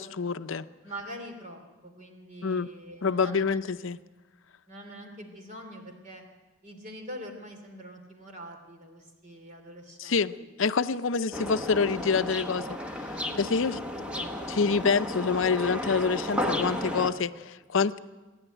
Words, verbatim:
Assurde. Magari troppo, Mh, quindi non hanno probabilmente sì. non hanno neanche bisogno perché i genitori ormai sembrano timorati da questi Sì, adolescenti. è quasi come se si fossero ritirate le cose. Cioè se io c ci ripenso, cioè magari durante l'adolescenza quante cose, quan